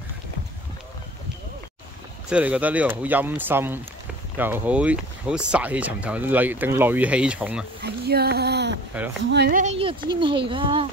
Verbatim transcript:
即係你覺得呢個好陰森，又好好殺氣沉沉，累定戾氣重啊？係啊，係咯。同埋咧，呢個天氣啦。